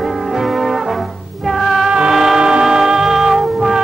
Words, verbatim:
(no speech)